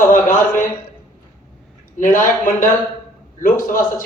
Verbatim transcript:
सभागार में निर्णायक मंडल लोकसभा सचिव